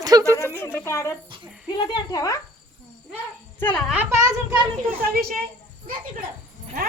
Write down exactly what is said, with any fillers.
मेहंदी काढत तिला ध्यान ठेवा. चला आपा अजून काय तुमचा विषय